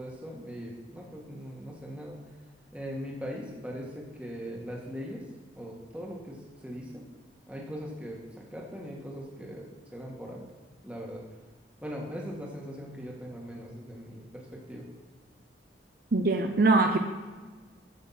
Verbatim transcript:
Eso, y no, pues no, no sé nada. En mi país parece que las leyes o todo lo que se dice, hay cosas que se acatan y hay cosas que se dan por alto, la verdad. Bueno, esa es la sensación que yo tengo al menos desde mi perspectiva. Ya, no, aquí